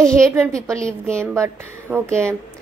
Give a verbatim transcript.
I hate when people leave game, but okay.